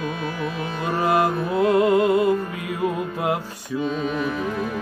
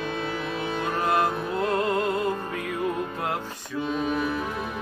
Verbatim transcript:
врагов бью повсюду.